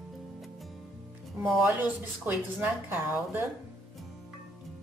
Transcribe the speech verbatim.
Molho os biscoitos na calda.